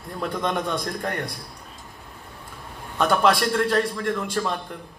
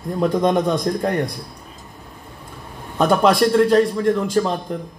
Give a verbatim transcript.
हे मतदानाचं असेल काही असेल. आता पाचशे त्रेचाळीस म्हणजे दोनशे बहात्तर